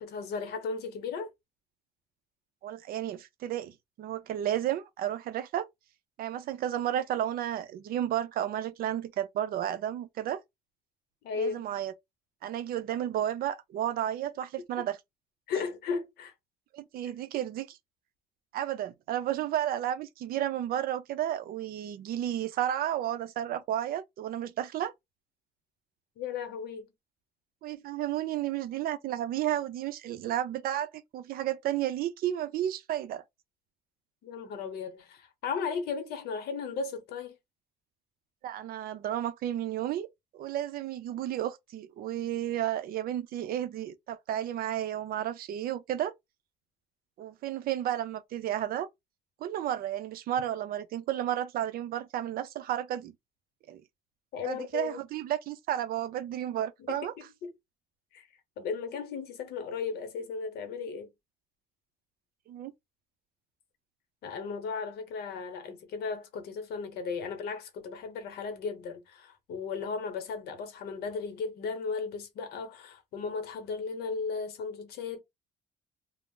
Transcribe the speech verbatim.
بتهزري حتى وانتي كبيرة؟ ولا يعني في ابتدائي اللي هو كان لازم اروح الرحله. يعني مثلا كذا مره يطلعونا دريم بارك او ماجيك لاند، كانت برضو اقدم وكده. ايوه. لازم اعيط، انا اجي قدام البوابه واقعد اعيط واحلف ما انا داخله. بنتي يهديكي يرضيكي. ابدا، انا بشوف بقى الالعاب الكبيره من بره وكده ويجي لي صرعه واقعد اصرخ واعيط وانا مش داخله، يا لهوي. ويفهموني ان مش دي اللي هتلعبيها ودي مش الالعاب بتاعتك وفي حاجات تانية ليكي، مفيش فايده. يا نهار ابيض، حرام عليك يا بنتي، احنا رايحين ننبسط. طيب لا، انا الدراما قوي من يومي، ولازم يجيبوا لي اختي ويا يا بنتي اهدي، طب تعالي معايا وما اعرفش ايه وكده. وفين فين بقى لما ابتدي اهدى. كل مره يعني مش مره ولا مرتين، كل مره اطلع دريم بارك اعمل نفس الحركه دي يعني. يا بعد كده لهوي. هيحطوا لي بلاك ليست على بوابات دريم بارك، فاهمه؟ طب ان ما كانش انتي ساكنة قريب اساسا هتعملي ايه؟ مم. لا الموضوع على فكرة، لا انت كده كنت طفلة نكدية. انا بالعكس كنت بحب الرحلات جدا، واللي هو ما بصدق بصحى من بدري جدا والبس بقى، وماما تحضر لنا السندوتشات